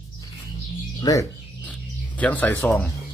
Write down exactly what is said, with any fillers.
เลขเขียนใส่ซอง